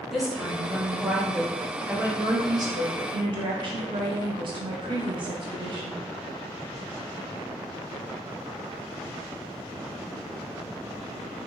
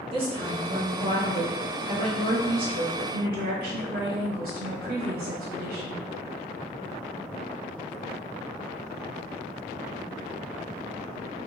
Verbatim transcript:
This time, running around it, I went northeastward in a direction at right angles to my previous expedition.